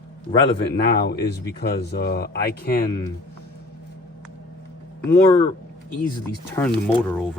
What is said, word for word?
relevant now is because uh, I can more easily turn the motor over.